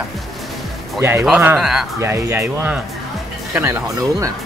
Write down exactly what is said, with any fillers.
Dày quá ha. Dày dày quá ha. Cái này là họ nướng nè.